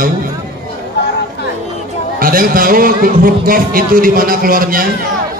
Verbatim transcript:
Ada yang tahu huruf qaf itu di mana keluarnya?